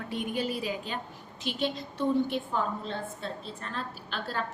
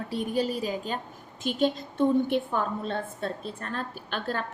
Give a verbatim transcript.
Material ही रह गया, ठीक है। तो उनके फार्मूलाज करके जाना। अगर आप